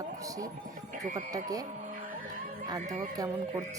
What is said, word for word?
খুশি চোকারটাকে আর দেখো কেমন করছে।